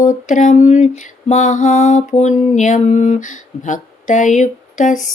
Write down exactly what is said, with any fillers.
స్తోత్రం మహాపుణ్యం భక్తయుక్తస్య